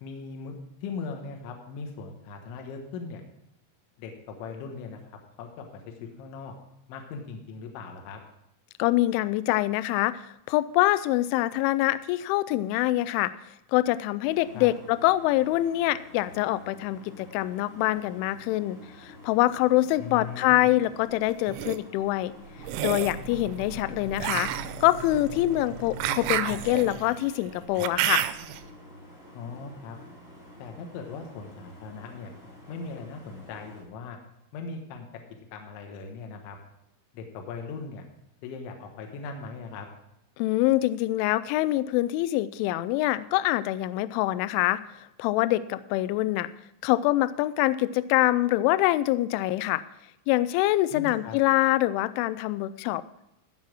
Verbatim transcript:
มีมที่เมืองเนี่ยครับมีสวนสาธารณะเยอะขึ้นเนี่ยเด็กกับวัยรุ่นเนี่ยนะครับเขาจะออกไปใช้ชีวิตข้างนอกมากขึ้นจริงๆหรือเปล่าล่ะครับก็มีงานวิจัยนะคะพบว่าสวนสาธารณะที่เข้าถึงง่ายอะค่ะก็จะทำให้เด็กๆแล้วครับก็วัยรุ่นเนี่ยอยากจะออกไปทำกิจกรรมนอกบ้านกันมากขึ้นเพราะว่าเขารู้สึกอืปลอดภัยมแล้วก็จะได้เจอเพื่อนอีกด้วยตัวอย่างที่เห็นได้ชัดเลยนะคะก็คือที่เมืองโคโคเปนเฮเกนแล้วก็ที่สิงคโปร์อะค่ะ อ๋อครับแต่ถ้าเกิดว่าสวนสาธารณะเนี่ยไม่มีอะไรน่าสนใจหรือว่าไม่มีการจัดกิจกรรมอะไรเลยเนี่ยนะครับเด็กกับวัยรุ่นเนี่ยจะยังอยากออกไปที่นั่นไหมอะครับอืมจริงๆแล้วแค่มีพื้นที่สีเขียวเนี่ยก็อาจจะยังไม่พอนะคะเพราะว่าเด็กกับวัยรุ่นน่ะเขาก็มักต้องการกิจกรรมหรือว่าแรงจูงใจค่ะอย่างเช่นสอืมครับนามกีฬาหรือว่าการทำเวิร์กช็อป